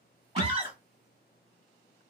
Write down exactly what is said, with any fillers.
(no speech)